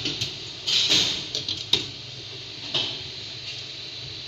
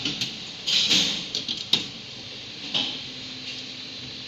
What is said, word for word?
(no speech)